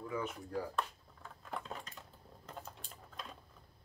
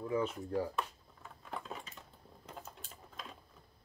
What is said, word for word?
What else we got?